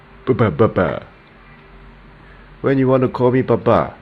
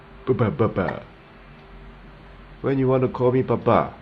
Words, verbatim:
Papa, Papa. When you want to call me Papa?